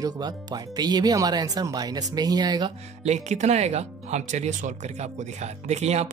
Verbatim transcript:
के बाद पॉइंट, तो ये भी हमारा आंसर माइनस में ही आएगा। लेकिन कितना आएगा हम चलिए सॉल्व करके आपको दिखाएं। देखिए यहाँ